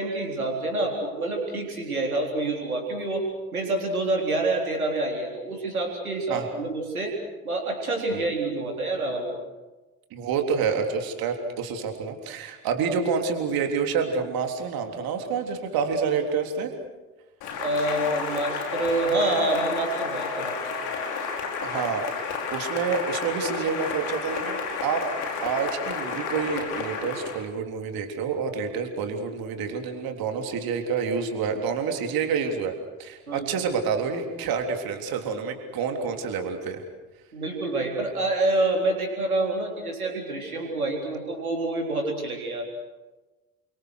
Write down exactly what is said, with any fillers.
के हिसाब से ना आपको मतलब ठीक सी जी आई था उसमें यूज हुआ, क्योंकि वो मेरे हिसाब से दो हज़ार ग्यारह या तेरह में आई है, तो उस हिसाब के हिसाब हाँ मतलब उससे अच्छा सी जी आई यूज हुआ था यार रावण। वो तो है एडजस्ट है उस हिसाब से ना। अभी जो कौन सी मूवी आई थी वो शायद ब्रह्मास्त्र नाम था ना उसका, जिसमें काफी सारे एक्टर्स थे। ब्रह्मास्त्र, हाँ हाँ ब्रह्मास्त्र है। हाँ उसमें उसमें भी सीजीआई में अच्छा था। आप आज की मूवी कोई लेटेस्ट हॉलीवुड मूवी देख लो और लेटेस्ट बॉलीवुड मूवी देख लो जिनमें दोनों सीजीआई का यूज हुआ है, दोनों में सीजीआई का यूज हुआ है, अच्छे से बता दो कि क्या डिफरेंस है दोनों में, कौन कौन से लेवल पे है। बिल्कुल भाई, पर आ, आ, मैं देख रहा हूँ ना कि जैसे अभी दृश्यम टू आई तो मेरे को वो मूवी बहुत अच्छी लगी यार।